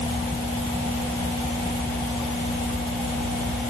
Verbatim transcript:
(no speech)